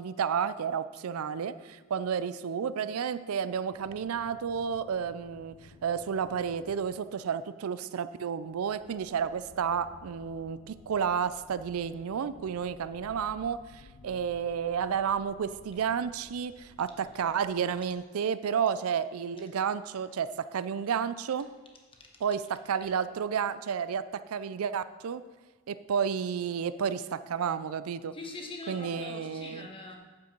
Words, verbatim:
vita che era opzionale quando eri su e praticamente abbiamo camminato ehm, eh, sulla parete dove sotto c'era tutto lo strapiombo e quindi c'era questa mh, piccola asta di legno in cui noi camminavamo e avevamo questi ganci attaccati chiaramente, però c'è il gancio, cioè staccavi un gancio, poi staccavi l'altro gancio, cioè riattaccavi il gancio e poi, e poi ristaccavamo, capito? Sì, sì, sì, no, no, no, sì, sì, Quindi... eh,